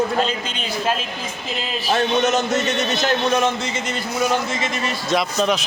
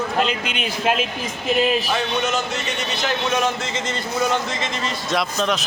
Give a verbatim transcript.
খালি তিরিশ খালি পিস তিরিশ। আমি মূল হলাম দুই কেজি বিশ, আমি মূল হলাম দুই কেজি বিশ, মূল হলাম দুই কেজি বিশ। যে আপনারা